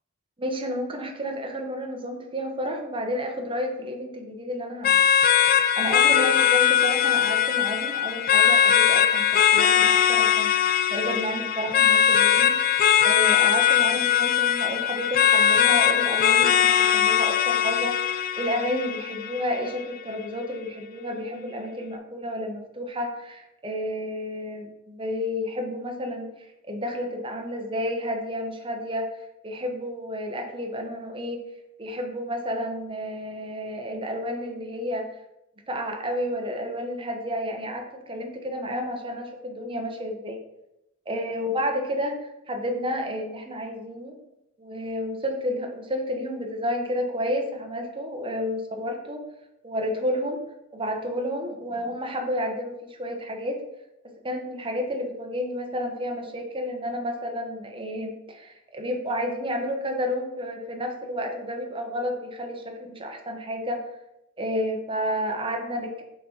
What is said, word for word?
ماشي، انا ممكن احكي لك اخر مره نظمت فيها فرح وبعدين اخد رايك في الايفنت الجديد اللي انا هعمله. انا اخر مره نظمت فرح انا قعدت معاهم. اول حاجه حددت اصلا شخصيات العروسه عشان نقدر نعمل فرح مناسب ليهم. آه، قعدت معاهم فهمت هم ايه الحاجات اللي حابينها، ايه الالوان اللي هم بيحبوها اكتر حاجه، ايه الاغاني اللي بيحبوها، ايه شكل الترابيزات اللي بيحبوها، بيحبوا الاماكن المقفوله ولا المفتوحه. آه، بيحبوا مثلا الدخلة تبقى عاملة ازاي، هادية مش هادية، بيحبوا الأكل يبقى لونه ايه، بيحبوا مثلا آه، الألوان اللي هي فاقعة قوي ولا الألوان الهادية. يعني قعدت اتكلمت كده معاهم عشان أشوف الدنيا ماشية ازاي. آه، وبعد كده حددنا اللي احنا عايزينه، ووصلت له وصلت ليهم بديزاين كده كويس عملته آه، وصورته ووريته لهم وبعته لهم، وهم حبوا يعدلوا فيه شوية حاجات. بس كانت من الحاجات اللي بتواجهني مثلا فيها مشاكل ان انا مثلا آه، بيبقوا عايزين يعملوا كذا لون في في نفس الوقت، وده بيبقى غلط بيخلي الشكل مش احسن حاجة. آه، فقعدنا نتكلم.